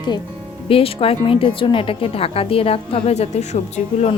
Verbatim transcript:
বেশ কয়েক মিনিটের জন্য এটাকে ঢাকা দিয়ে রাখতে হবে যাতে সবজিগুলো